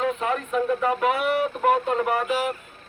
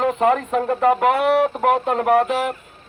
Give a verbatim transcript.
ਸਾਰੀ ਸੰਗਤ ਦਾ ਬਹੁਤ ਬਹੁਤ ਧੰਨਵਾਦ।